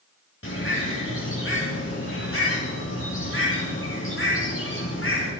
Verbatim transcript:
(no speech)